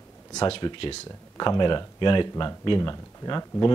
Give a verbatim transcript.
saç bütçesi, kamera, yönetmen, bilmem ne. Bunlar